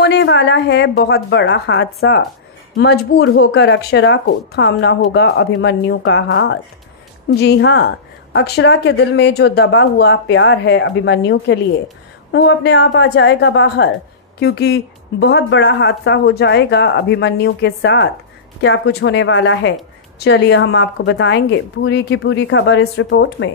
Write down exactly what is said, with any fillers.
होने वाला है बहुत बड़ा हादसा। मजबूर होकर अक्षरा को थामना होगा अभिमन्यु का हाथ। जी हाँ, अक्षरा के दिल में जो दबा हुआ प्यार है अभिमन्यु के लिए, वो अपने आप आ जाएगा बाहर, क्योंकि बहुत बड़ा हादसा हो जाएगा अभिमन्यु के साथ। क्या कुछ होने वाला है, चलिए हम आपको बताएंगे पूरी की पूरी खबर इस रिपोर्ट में।